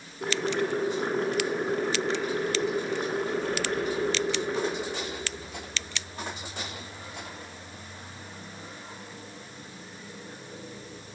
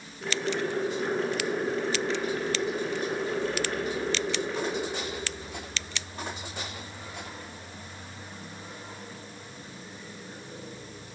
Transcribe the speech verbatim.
(no speech)